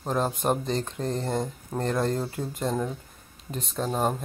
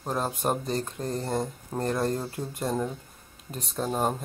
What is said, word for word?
और आप सब देख रहे हैं मेरा यूट्यूब चैनल जिसका नाम है